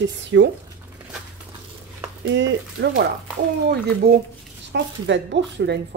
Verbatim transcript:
spéciaux. Et le voilà. Oh, il est beau. Je pense qu'il va être beau celui-là une fois.